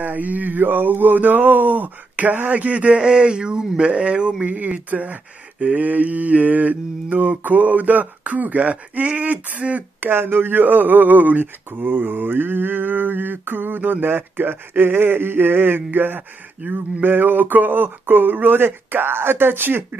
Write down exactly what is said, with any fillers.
太陽の影で夢を見た永遠の孤独がいつかのようにこういう空の中永遠が夢を心で形に